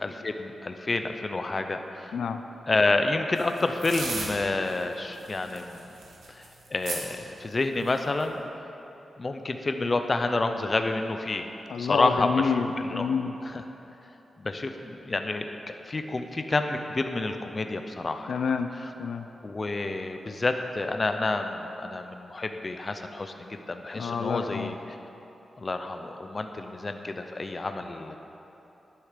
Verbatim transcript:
ألفين ألفين ألفين وحاجة نعم. آآ يمكن أكتر فيلم ش يعني آآ في ذهني مثلًا ممكن فيلم اللي هو بتاع هاني رمزي غبي منه فيه، الله بصراحة باشوف جميل، إنه جميل. باشوف يعني ك في كوم في كَم كبير من الكوميديا بصراحة يعني، تمام، تمام. وبالذات أنا أنا أنا من مُحبّي حسن حسني جدًا، باحس آه، إن الله هو زي يرحمه. الله يرحمه رُمانة الميزان كده في أي عمل